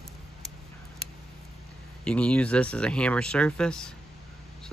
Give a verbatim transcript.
You can use this as a hammer surface.